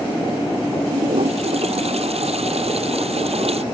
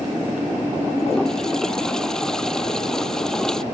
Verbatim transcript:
(no speech)